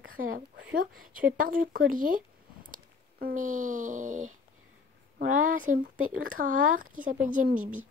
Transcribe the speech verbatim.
créer la coiffure. Je vais perdre le collier. Mais voilà, c'est une poupée ultra rare qui s'appelle Diane Bibi.